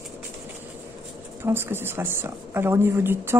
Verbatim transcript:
Je pense que ce sera ça. Alors au niveau du temps,